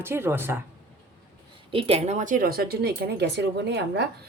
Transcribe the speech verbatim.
মাছের রসা। এই ট্যাংরা মাছের রসার জন্য এখানে গ্যাসের ওভেনে আমরা